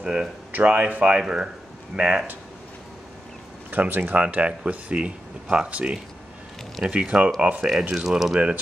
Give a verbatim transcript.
The dry fiber mat comes in contact with the epoxy, and if you cut off the edges a little bit, it's